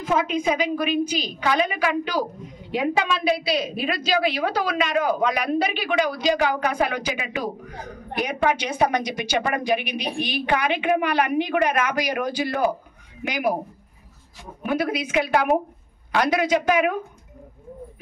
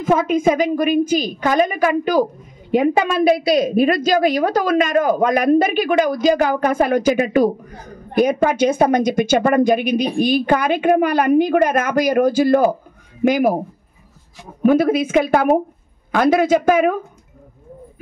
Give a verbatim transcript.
Forty seven గురించి కలలు కంటూ ఎంతమంది అయితే నిరుద్యోగ యువత ఉన్నారో వాళ్ళందరికీ కూడా ఉద్యోగ అవకాశాలు వచ్చేటట్టు ఏర్పాటు చేస్తామని చెప్పి చెప్పడం జరిగింది. ఈ కార్యక్రమాలన్నీ కూడా రాబోయే రోజుల్లో మేము ముందుకు తీసుకెళ్తాము. అందరూ చెప్పారు